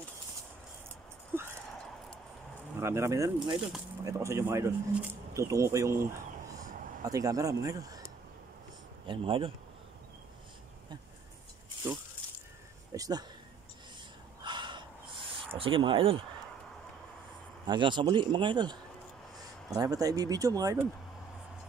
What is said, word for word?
Marami-rami na rin mga idol. Pakita ko sa inyo mga idol. Tutungo ko yung ating camera mga idol. Yan mga idol. Yan. Ito. Ayos na. O sige mga idol. Hanggang sa muli mga idol. Marami pa tayo bibidyo mga idol.